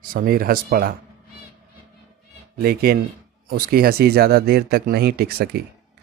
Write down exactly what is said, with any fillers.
समीर हंस पड़ा, लेकिन उसकी हंसी ज़्यादा देर तक नहीं टिक सकी।